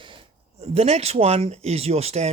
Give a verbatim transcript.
The next one is your standard